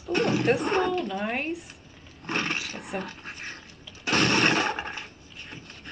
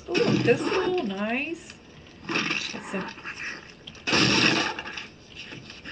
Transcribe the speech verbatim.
Ooh, a pistol, nice. Got some